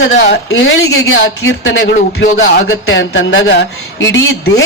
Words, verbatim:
ಏಳಿಗೆಗೆ ಆ ಕೀರ್ತನೆಗಳು ಉಪಯೋಗ ಆಗತ್ತೆ ಅಂತಂದಾಗ ಇಡೀ ದೇಶ